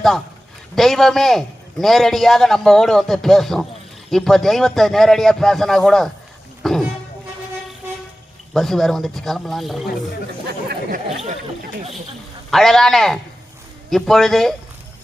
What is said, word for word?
தான் தெய்வமே நேரடியாக நம்மோடு வந்து பேசும். இப்போ தெய்வத்தை நேரடியாக பேசினா கூட பஸ் வேற வந்துச்சு கிளம்பலான்ற அழகான இப்பொழுது